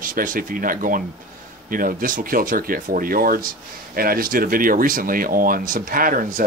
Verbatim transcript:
especially if you're not going, you know, this will kill a turkey at forty yards. And I just did a video recently on some patterns that